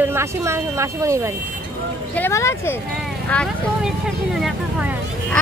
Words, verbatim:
মাসি মাসিমণির বাড়ি। ছেলে ভালো আছে? হ্যাঁ। আচ্ছা।